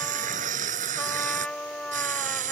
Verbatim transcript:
(no speech)